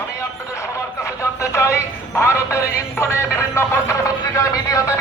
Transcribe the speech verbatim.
আমি আপনাদের সবার কাছে জানতে চাই, ভারতের ইন্ধনে বিভিন্ন পত্র পত্রিকায় মিডিয়াতে